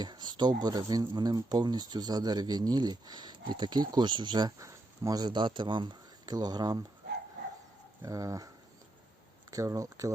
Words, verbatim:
Стовбури, він, вони повністю задерев'янілі. І такий кущ вже може дати вам кілограм, е, кілограм